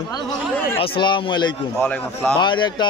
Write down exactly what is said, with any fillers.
আসসালামু আলাইকুম। ওয়ালাইকুম আসসালাম। ভাই একটা